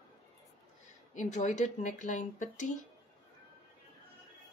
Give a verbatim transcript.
embroidered neckline patti,